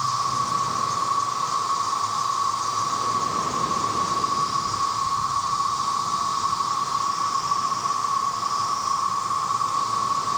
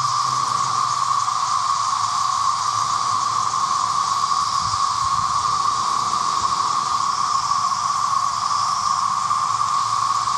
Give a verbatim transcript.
(no speech)